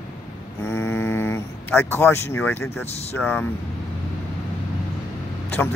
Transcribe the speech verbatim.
Mm, I caution you. I think that's um, something